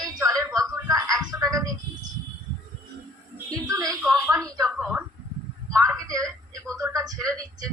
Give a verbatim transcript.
এই জলের বোতলটা একশো টাকা দিয়ে কিনছি, কিন্তু এই কোম্পানি যখন মার্কেটে এই বোতলটা ছেড়ে দিচ্ছে